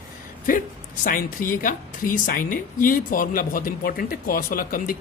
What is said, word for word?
फिर sine three ए का three sign ए, ये फॉर्मूला बहुत इंपॉर्टेंट है, कॉस वाला कम दिख